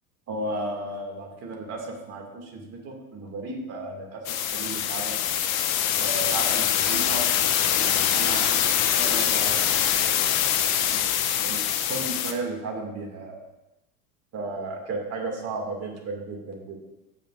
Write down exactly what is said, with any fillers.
هو بعد كده للأسف ما عرفوش يثبتوا إنه بريء، فللأسف الشديد اتعدم واتعدم مسؤولين خالص. يعني أنا كل شوية بيتعدم بيها، فكانت حاجة صعبة جدًا، جدًا، جدًا.